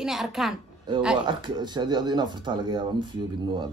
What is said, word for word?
inay arkaan waa ark shaadi adina furta laga yaabaa ma fiyo bidno